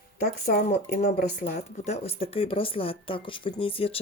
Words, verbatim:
Так само і на браслет буде ось такий браслет, також в одній з ячеїв.